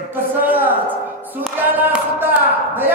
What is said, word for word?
तसंच सूर्याला सुद्धा